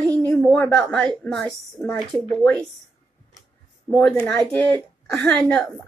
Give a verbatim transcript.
He knew more about my, my, my two boys, more than I did. I know,